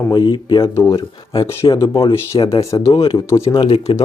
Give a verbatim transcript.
мої п'ять доларів. А якщо я добавлю ще десять доларів, то ціна ліквідації